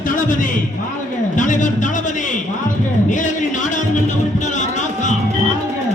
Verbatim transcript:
தளபதி தலைவர் தளபதி நீலகிரி நாடாளுமன்ற உறுப்பினர் ராசா